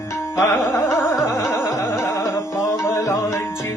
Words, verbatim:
Pavalańczyk